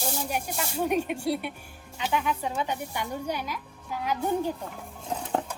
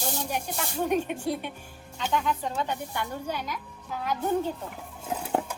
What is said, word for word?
तर म्हणजे असे टाकून घेतले. आता हा सर्वात आधी तांदूळ जो आहे ना हा धुवून घेतो.